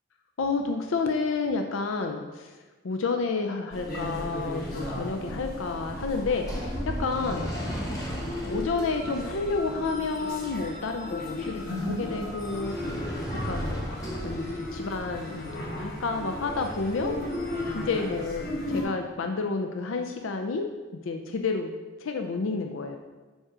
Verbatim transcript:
어 독서는 약간 오전에 하 할까 좀 저녁에 할까 하는데 약간 오전에 좀 하려고 하면 뭐 다른 거 뭐 시리즈 보게 되고 약간 좀 집안 좀 할까 막 하다 보면 인제 뭐 제가 만들어 놓은 그 한 시간이 이제 제대로 책을 못 읽는 거예요.